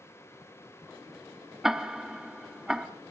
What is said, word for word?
(no speech)